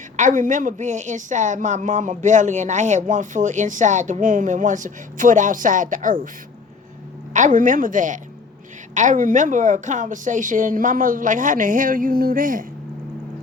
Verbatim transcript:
I remember being inside my mama's belly, and I had one foot inside the womb and one foot outside the earth. I remember that. I remember a conversation, and my mother was like, how the hell you knew that?